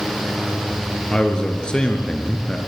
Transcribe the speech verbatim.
I was of the same opinion that